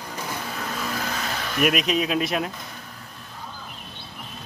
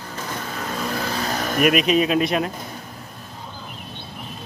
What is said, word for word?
ये देखिए ये कंडीशन है।